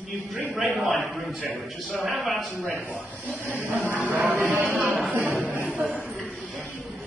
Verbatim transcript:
You drink red wine at room temperature, so how about some red wine?